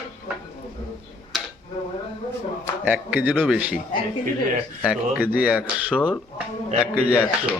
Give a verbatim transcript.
এক কেজিরও বেশি, এক কেজি একশো, এক কেজি একশো